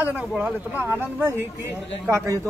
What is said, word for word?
जनक बढ़ल इतना आनंद में ही कि का कहिए तो